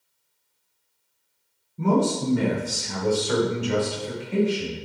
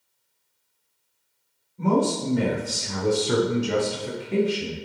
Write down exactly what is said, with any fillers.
Most myths have a certain justification